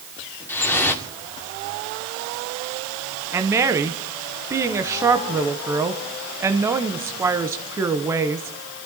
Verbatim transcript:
And Mary, being a sharp little girl, and knowing the squire's queer ways,